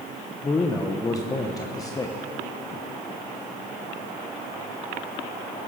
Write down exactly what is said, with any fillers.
Marino was burnt at the stake.